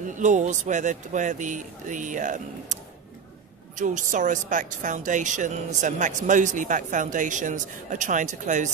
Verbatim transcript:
laws where the, where the, the um, George Soros-backed foundations and Max Mosley-backed foundations are trying to close